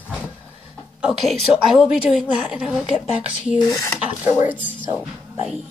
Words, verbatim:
Okay, so I will be doing that and I will get back to you afterwards. So, bye.